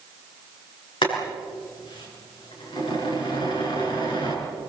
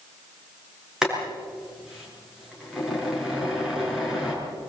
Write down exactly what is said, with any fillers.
(no speech)